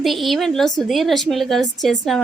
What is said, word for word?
ఈ ఈవెంట్లో సుధీర్ రష్మిలు కలిసి చేసిన